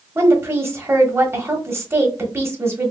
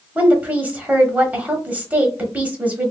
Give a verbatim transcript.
When the priest heard what a helpless state the beast was